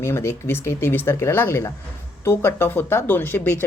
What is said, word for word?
मे मध्ये एकवीस काही तेवीस तारखेला लागलेला, तो कट ऑफ होता दोनशे बेचाळीस